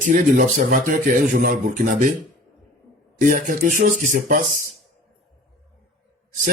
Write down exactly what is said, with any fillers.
tiré de l'Observateur, qui est un journal burkinabé, et il y a quelque chose qui se passe.